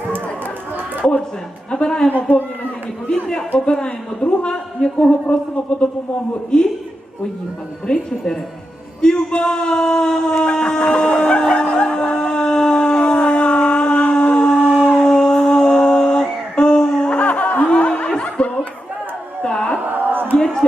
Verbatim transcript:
Отже, набираємо повні легені повітря, обираємо друга, якого просимо по допомогу, і поїхали. Три, чотири. Іван! І стоп. Так, є